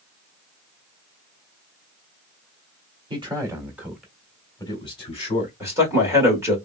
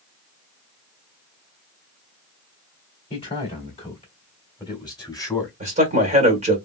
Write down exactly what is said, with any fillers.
He tried on the coat, but it was too short. I stuck my head out just